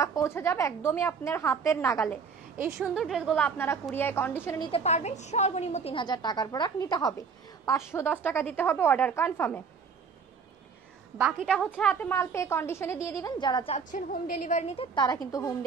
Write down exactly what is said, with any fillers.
পৌঁছে যাবে একদমই আপনার হাতের নাগালে। এই সুন্দর ড্রেসগুলো আপনারা কুরিয়ার কন্ডিশনে নিতে পারবেন। সর্বনিম্ন তিন হাজার টাকার প্রোডাক্ট নিতে হবে, পাঁচশো দশ টাকা দিতে হবে অর্ডার কনফার্মে, বাকিটা হচ্ছে হাতে মাল পেয়ে কন্ডিশনে দিয়ে দিবেন। যারা চাচ্ছেন হোম ডেলিভারি নিতে তারা কিন্তু হোম